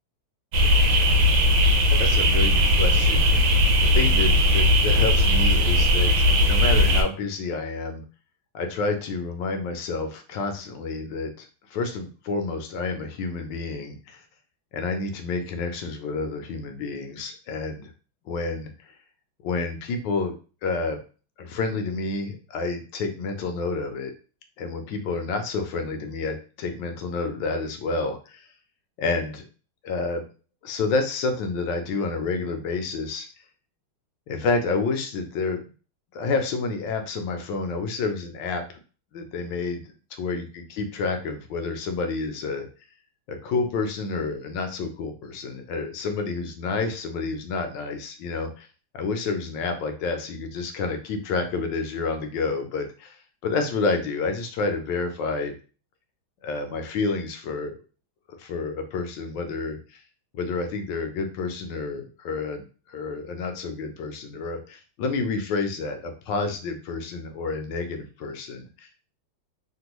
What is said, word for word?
That's a very good question. The thing that, that, that helps me is that no matter how busy I am, I try to remind myself constantly that first and foremost, I am a human being and I need to make connections with other human beings. And when when people uh, are friendly to me, I take mental note of it. And when people are not so friendly to me, I take mental note of that as well. And uh, so that's something that I do on a regular basis. In fact, I wish that there, I have so many apps on my phone. I wish there was an app that they made to where you could keep track of whether somebody is a, a cool person or a not so cool person, uh, somebody who's nice, somebody who's not nice. You know, I wish there was an app like that so you could just kind of keep track of it as you're on the go. But, but that's what I do. I just try to verify uh, my feelings for for a person, whether whether I think they're a good person or or a, or a not so good person, or a, let me rephrase that, a positive person or a negative person.